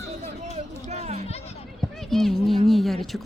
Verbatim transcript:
Ні, ні, ні, Яричок.